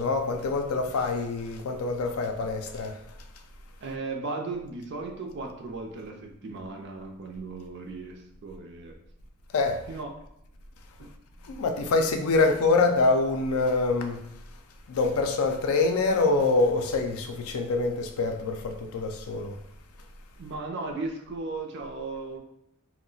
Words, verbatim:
No? Quante volte la fai, quante volte la fai la palestra? Eh, vado di solito quattro volte alla settimana quando riesco e... Eh, No, ma ti fai seguire ancora da un, ehm, da un personal trainer o, o sei sufficientemente esperto per far tutto da solo? ma no, riesco, cioè, ho